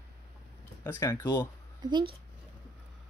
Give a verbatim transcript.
That's kind of cool. I think